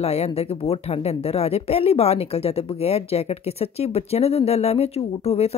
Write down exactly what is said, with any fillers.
लाया अंदर कि बहुत ठंड अंदर आ जाए, पहली बार निकल जाते बगैर जैकेट के। सच्ची बच्चे ने तो अंदर लाया झूठ होवे